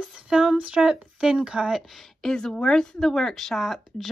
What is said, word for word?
This film strip thin cut is worth the workshop